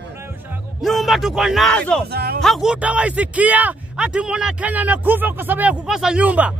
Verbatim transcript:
Nyumba tuko nazo. Hakutawaisikia ati mwana Kenya anakufa kwa sababu ya kukosa nyumba.